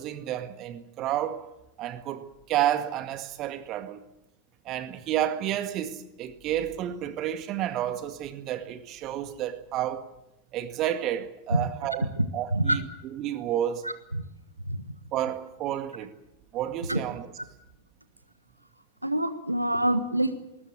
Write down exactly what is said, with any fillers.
using them in crowd and could cause unnecessary trouble. And he appears his a careful preparation and also saying that it shows that how excited uh, how, uh, he really was for whole trip. What do you say on this?